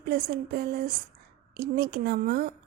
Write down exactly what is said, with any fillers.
Pleasant palace. இன்றைக்கி நம்ம